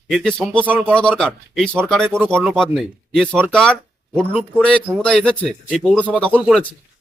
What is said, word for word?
এর যে সম্প্রসারণ করা দরকার, এই সরকারের কোনো কর্ণপাত নেই। যে সরকার ভোট লুট করে ক্ষমতায় এসেছে, এই পৌরসভা দখল করেছে,